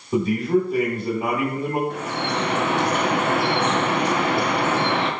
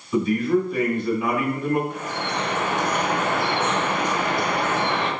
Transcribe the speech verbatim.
So these were things that not even the most